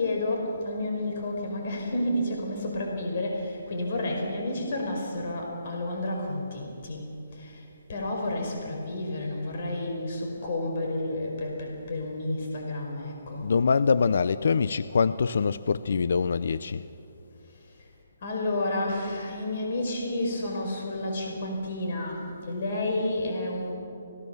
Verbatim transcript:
Chiedo al mio amico che magari mi dice come sopravvivere, quindi vorrei che i miei amici tornassero a Londra contenti, però vorrei sopravvivere, non vorrei soccombere per, per, per un Instagram, ecco. Domanda banale, i tuoi amici quanto sono sportivi da uno a dieci? Allora, i miei amici sono sulla cinquantina, lei è un